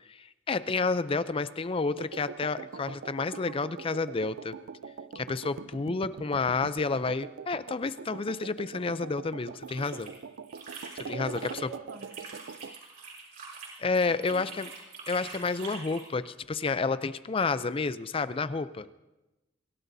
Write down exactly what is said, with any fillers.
É, tem a asa delta, mas tem uma outra que é até, que eu acho até mais legal do que a asa delta. Que a pessoa pula com uma asa e ela vai... É, talvez, talvez eu esteja pensando em asa delta mesmo, você tem razão. Você tem razão, que a pessoa... É, eu acho que é, eu acho que é mais uma roupa, que tipo assim, ela tem tipo uma asa mesmo, sabe? Na roupa.